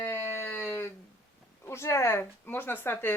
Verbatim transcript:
Уже, можна сказати,